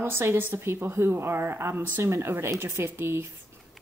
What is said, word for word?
I will say this to people who are, I'm assuming, over the age of fifty,